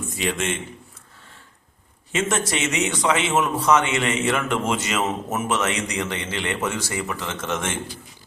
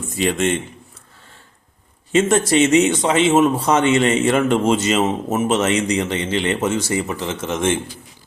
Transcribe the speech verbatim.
வலியுறுத்தியது. இந்த செய்தி சஹீஹுல் புகாரியிலே இரண்டு பூஜ்ஜியம் ஒன்பது ஐந்து என்ற எண்ணிலே பதிவு செய்யப்பட்டிருக்கிறது.